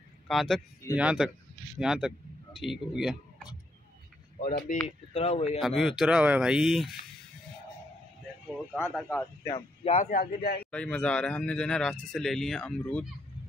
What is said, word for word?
कहाँ तक? यहाँ तक, यहाँ तक ठीक हो गया। और अभी उतरा हुआ है, अभी उतरा हुआ है भाई। देखो कहाँ तक आ सकते हैं हम, यहाँ से आगे जाएंगे। भाई मज़ा आ रहा है। हमने जो है ना रास्ते से ले लिए हैं अमरूद